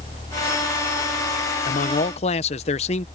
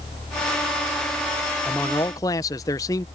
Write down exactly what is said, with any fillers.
Among all classes, there seemed